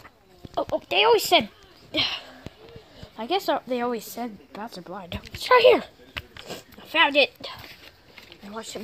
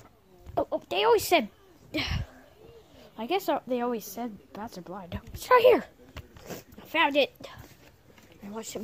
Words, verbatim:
Oh, oh, they always said... I guess they always said bats are blind. It's right here. I found it. I watched it.